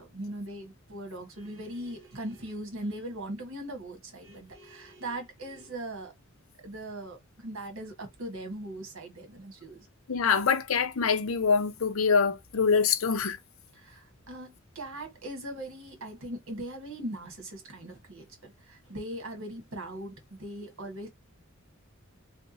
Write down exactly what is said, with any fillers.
you know, they would also be very confused and they will want to be on the both side, but th- that is uh, the that is up to them whose side they're gonna choose. Yeah, but cat might be want to be a ruler too. uh, Cat is a very, I think they are very narcissist kind of creature. They are very proud, they always